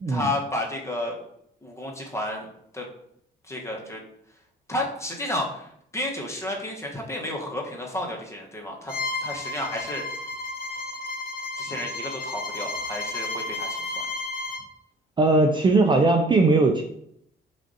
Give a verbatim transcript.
他把这个武功集团的这个就他实际上冰九施完冰拳，他并没有和平的放掉这些人，对吗？他他实际上还是这些人一个都逃不掉，还是会被他清算。呃，其实好像并没有